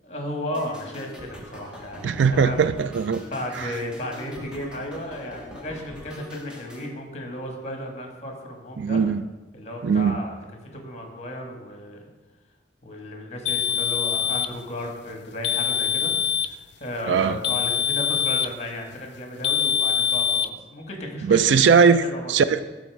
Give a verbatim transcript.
هو اه شايف كده بصراحة يعني. بعد بعد اند جيم ايوه يعني جاش من كذا فيلم حلوين، ممكن اللي هو سبايدر مان فار فروم هوم ده، مم. اللي هو مم. بتاع اللي كان فيه توبي ماجواير و... واللي من الناس اسمه ده اللي هو اندرو جارفيلد باين حاجة زي كده. اه اه اللي كان فيه ده سبايدر مان يعني، ده كان جامد اوي. وبعدين بقى خلاص ممكن كان فيه شوية بس افلام شايف كده برضه. شايف